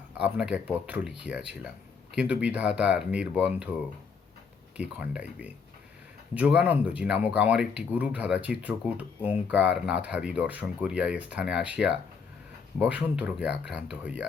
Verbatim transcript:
আপনাকে এক পত্র লিখিয়াছিলাম, কিন্তু বিধাতার নির্বন্ধ কি খণ্ডাইবে। যোগানন্দজি নামক আমার একটি গুরুভ্রাতা চিত্রকূট ওঙ্কার নাথাদি দর্শন করিয়া এ স্থানে আসিয়া বসন্ত রোগে আক্রান্ত হইয়া